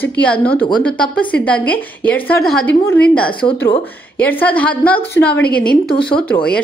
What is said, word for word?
ರಾಜಕೀಯ ಅನ್ನೋದು ಒಂದು ತಪ್ಪಿಸಿದ್ದಂಗೆ ಎರಡ್ ಸಾವಿರದ ಹದಿಮೂರರಿಂದ ಸೋತ್ರು, ಎರಡ್ ಸಾವಿರದ ಹದಿನಾಲ್ಕು ಚುನಾವಣೆಗೆ ನಿಂತು ಸೋತ್ರು.